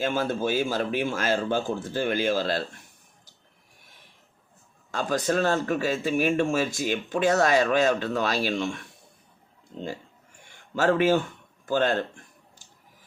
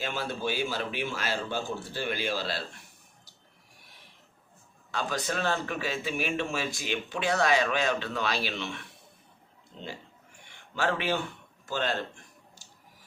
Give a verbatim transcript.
ஏமாந்து போய் மறுபடியும் ஆயிரம் ரூபாய் கொடுத்துட்டு வெளியே வர்றாரு. அப்போ சில நாட்கள் கழித்து மீண்டும் முயற்சி, எப்படியாவது ஆயிரம் ரூபாய் அவர்கிட்ட வாங்கிடணும். மறுபடியும் போகிறாரு.